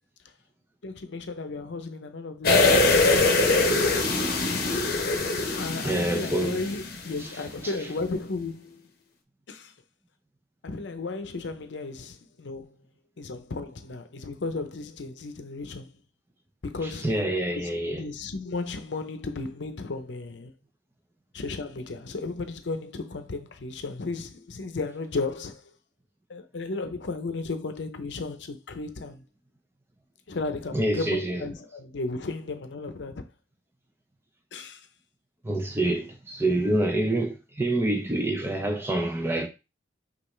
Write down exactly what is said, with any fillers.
We should make sure that we are hustling and all of these things. And I feel Yeah, like but why yes, I feel like why people I feel like why social media is you know is on point now is because of this Gen Z generation. Because yeah, yeah, there's, yeah, yeah. there's so much money to be made from uh, social media. So everybody's going into content creation. Since since there are no jobs, uh, a lot of people are going into content creation to create and so that they can Yes, get yes, yes. monetized and they'll be paying them and all of that. So, so you know, even even me too. If I have some like